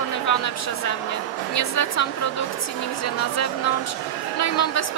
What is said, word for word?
wykonywane przeze mnie. Nie zlecam produkcji nigdzie na zewnątrz, no i mam bezpośrednio